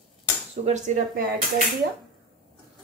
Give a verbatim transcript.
Sugar syrup में add कर दिया।